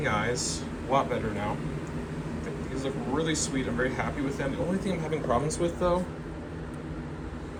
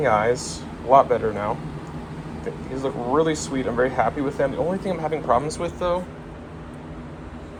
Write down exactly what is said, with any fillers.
eyes a lot better now. These look really sweet. I'm very happy with them. The only thing I'm having problems with though